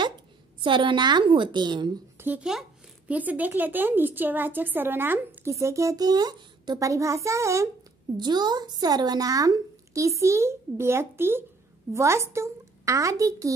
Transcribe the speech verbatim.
सर्वनाम होते हैं। ठीक है, फिर से देख लेते हैं निश्चयवाचक सर्वनाम किसे कहते हैं। तो परिभाषा है, जो सर्वनाम किसी व्यक्ति, वस्तु आदि की